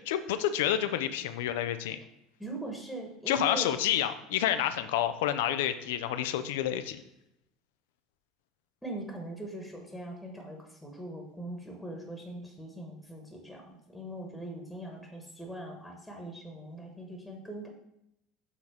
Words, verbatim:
就不自觉的就会离屏幕越来越近。如果是就好像手机一样，一开始拿很高，后来拿越来越低，然后离手机越来越近。那你可能就是首先要先找一个辅助的工具，或者说先提醒自己这样子，因为我觉得已经养成习惯的话，下意识你应该先就先更改。